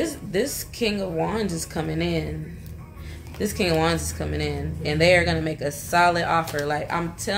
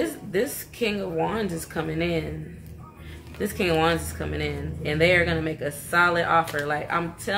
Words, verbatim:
This, this King of Wands is coming in. This King of Wands is coming in. And they are going to make a solid offer. Like, I'm telling